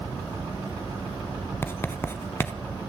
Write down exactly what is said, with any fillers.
(no speech)